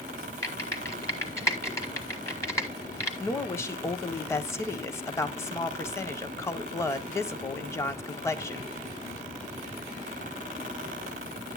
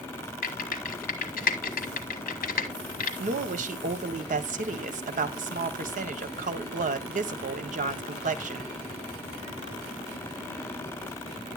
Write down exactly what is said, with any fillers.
Nor was she overly fastidious about the small percentage of colored blood visible in John's complexion.